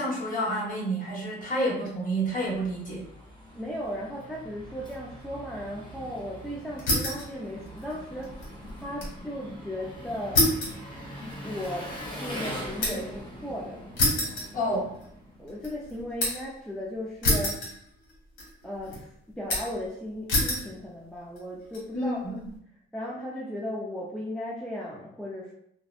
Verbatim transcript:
这样说要安慰你，还是他也不同意，他也不理解？没有，然后他只是说这样说嘛，然后我对象其实当时也没死，当时他就觉得我这个行为是错的。哦。我这个行为应该指的就是，呃，表达我的心心情可能吧，我就不知道。嗯、然后他就觉得我不应该这样，或者